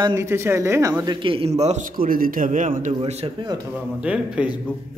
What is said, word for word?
নিতে চাইলে আমাদেরকে ইনবক্স করে দিতে হবে আমাদের হোয়াটসঅ্যাপে অথবা আমাদের ফেসবুক